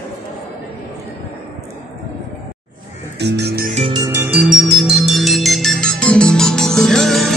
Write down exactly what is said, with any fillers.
(no speech)